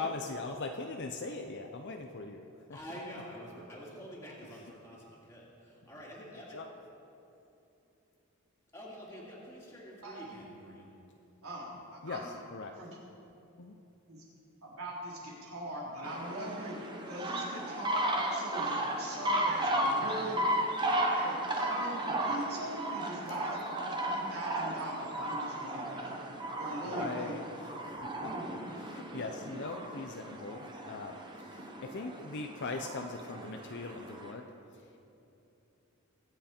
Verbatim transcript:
Promise you. I was like, he didn't say it yet. I'm waiting for you. I know. I was holding back as long as I possibly could. All right, I think that's up. Okay, okay, yeah, please share your three again. Um, yes, correct. About this guitar, but I'm wondering, does this guitar also serve as a word? Yes, no reasonable. Uh, I think the price comes from the material of the wood.